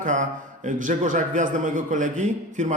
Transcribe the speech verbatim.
Grzegorza Gwiazdę, mojego kolegi, firma